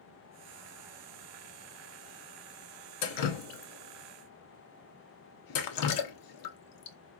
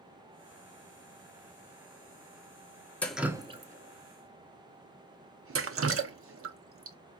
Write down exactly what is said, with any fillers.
(no speech)